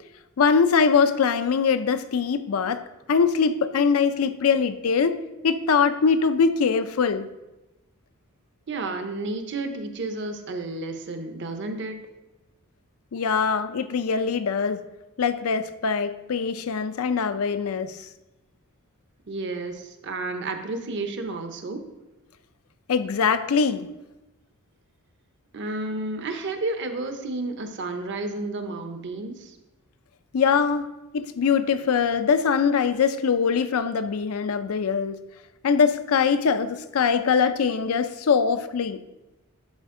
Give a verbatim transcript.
Once I was climbing at the steep path and slip and I slipped a little. It taught me to be careful. Yeah, nature teaches us a lesson, doesn't it? Yeah, it really does. Like respect, patience, and awareness. Yes, and appreciation also. Exactly. Um, and have you ever seen a sunrise in the mountains? Yeah, it's beautiful. The sun rises slowly from the behind of the hills, and the sky ch- sky color changes softly.